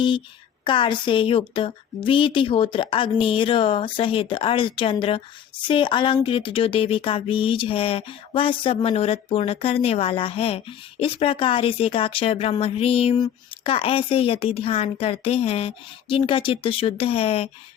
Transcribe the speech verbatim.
Car से युक्त, वीतिहोत्र अग्नि र सहित अर्धचंद्र से अलंकृत जो देवी का बीज है वह सब मनोरथ पूर्ण करने वाला है। इस प्रकार इस एकाक्षर ब्रह्म ह्रीम का ऐसे यति ध्यान करते हैं जिनका चित्त शुद्ध है,